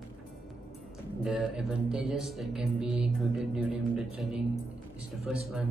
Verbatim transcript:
The advantages that can be included during the training is the first one